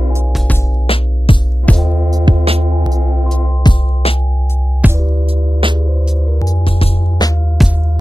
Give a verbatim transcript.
(no speech)